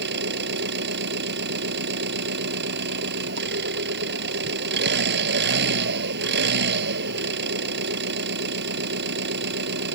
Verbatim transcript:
(no speech)